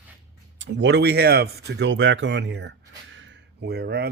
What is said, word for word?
what do we have to go back on here? Where are